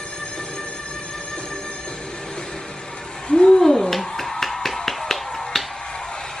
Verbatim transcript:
Ooh.